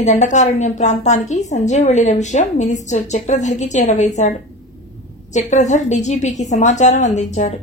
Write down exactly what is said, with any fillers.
దండకారణ్యం ప్రాంతానికి సంజయ్ వెళ్లిన విషయం మినిస్టర్ చక్రధర్కి చేరవేశాడు. చక్రధర్ డీజీపీకి సమాచారం అందించాడు.